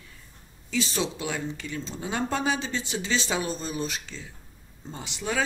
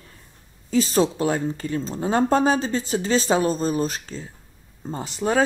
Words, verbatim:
и сок половинки лимона. Нам понадобится две столовые ложки масла